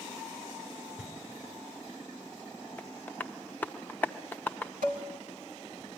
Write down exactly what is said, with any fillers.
(no speech)